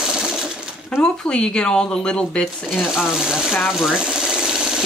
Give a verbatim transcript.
And hopefully you get all the little bits in, of the fabric